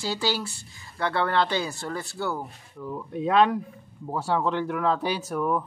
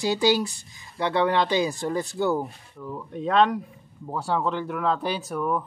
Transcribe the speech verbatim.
settings gagawin natin. So let's go. So ayan, bukas na ang Corel Draw natin. So